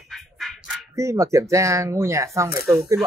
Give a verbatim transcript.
Khi mà kiểm tra ngôi nhà xong thì tôi kết luận